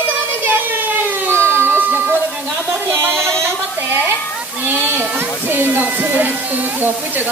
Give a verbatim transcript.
じゃあコード君頑張って。頑張って。ねえ、声援が、声援が聞こえますよ。